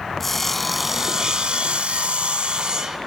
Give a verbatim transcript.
(no speech)